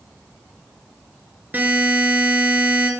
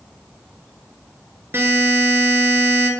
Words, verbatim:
(no speech)